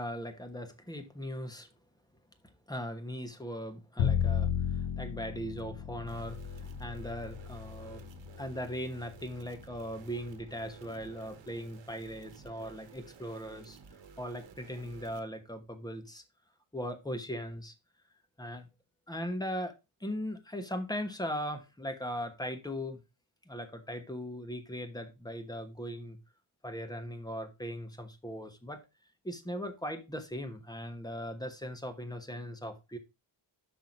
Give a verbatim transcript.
uh, like uh, the script news uh, news were uh, like uh, like badges of honor and the uh, and the rain nothing like uh, being detached while uh, playing pirates or like explorers or like pretending the like uh, bubbles or oceans and and uh, in I sometimes uh, like uh, try to uh, like uh, try to recreate that by the going for a running or playing some sports, but it's never quite the same, and uh, the sense of innocence of